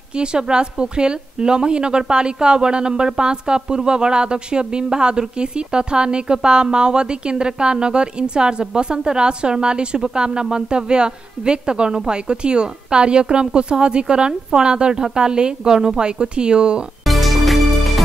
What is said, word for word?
केशवराज पोखरेल, लमही नगरपालिका वडा नम्बर पाँच का पूर्व वडा अध्यक्ष बिमबहादुर केसी तथा नेकपा माओवादी केन्द्रका नगर इन्चार्ज बसन्त राज शर्माले शुभकामना मन्तव्य व्यक्त गर्नुभएको थियो। कार्यक्रमको सहजीकरण फणादर ढकालले गर्नुभएको थियो।